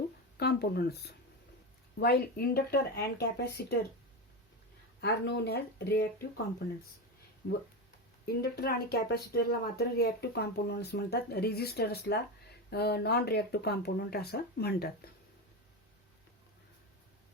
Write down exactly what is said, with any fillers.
components. While inductor and capacitor are known as reactive components. Inductor आणि कॅपॅसिटरला मात्र reactive components म्हणतात, रेझिस्टर्सला non reactive component असं म्हणतात.